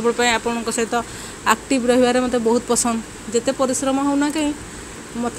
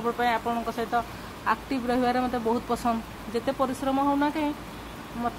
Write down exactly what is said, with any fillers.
आपण सहित एक्टिव रहिबार मते बहुत पसंद जेते परिश्रम होना कहीं मत